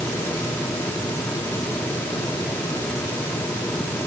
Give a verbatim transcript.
(no speech)